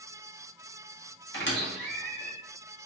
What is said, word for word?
(no speech)